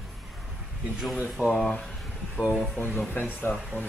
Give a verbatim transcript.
den Dschungel vor, vor, vor unserem Fenster, vor